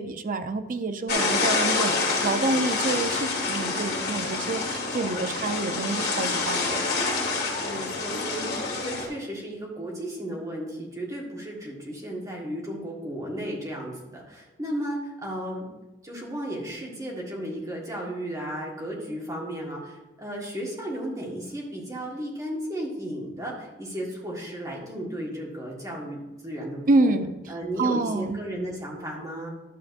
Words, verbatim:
比是吧，然后毕业之后，然后在那种劳动力就业市场上面，就有一些对比的差异，真的是超级大的。没错，所以这确实是一个国际性的问题，绝对不是只局限在于中国国内这样子的。那么，呃，就是望眼世界的这么一个教育啊格局方面啊，呃，学校有哪一些比较立竿见影的一些措施来应对这个教育资源的不公？嗯，呃，你有一些个哦。人的想法吗？